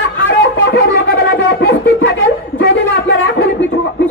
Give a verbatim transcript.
আরো কঠোর মোকাবেলাতে প্রস্তুত থাকেন যদি না আপনারা এখনই পিছু